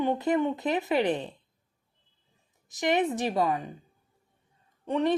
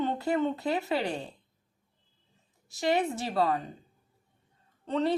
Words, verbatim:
মুখে মুখে ফেরে। শেষ জীবন। উনি